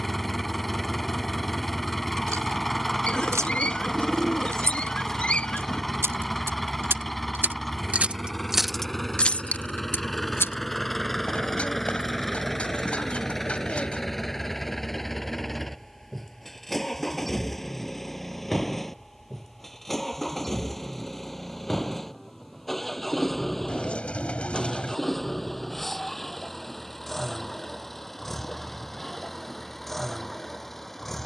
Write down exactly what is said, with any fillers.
(no speech)